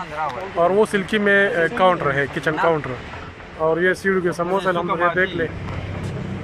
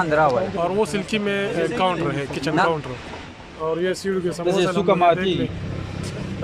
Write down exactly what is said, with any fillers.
और वो सिल्की में काउंटर है, किचन काउंटर। और ये सीढ़ी के समोसे हम देख ले।